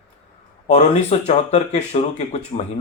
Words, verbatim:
और उन्नीस सौ चौहत्तर के शुरू के कुछ महीनों